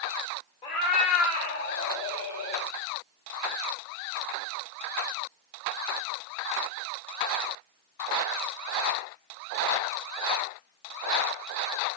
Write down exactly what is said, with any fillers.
(no speech)